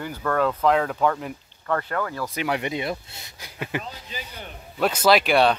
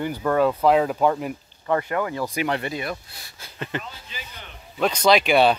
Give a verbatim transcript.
Boonsboro Fire Department car show, and you'll see my video. Looks like a